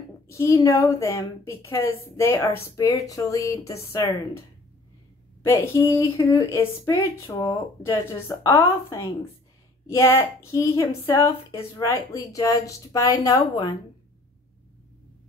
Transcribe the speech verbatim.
he know them because they are spiritually discerned. But he who is spiritual judges all things, yet he himself is rightly judged by no one.